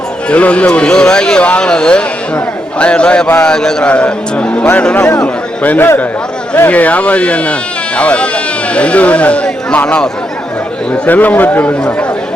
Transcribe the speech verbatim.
எவ்வளோ இருபது ரூபாய்க்கு வாங்கினது பதினெட்டு ரூபாய்க்கு பா கேட்குறாங்க. பதினெட்டு ரூபா கொடுத்துருவேன். பதினெட்டாயிரம். நீங்கள் வியாபாரி என்ன? வியாபாரி. எந்த ஊருங்க? அம்மா அண்ணாவாசல். உங்கள் செல் நம்பர் சொல்லுங்கண்ணா.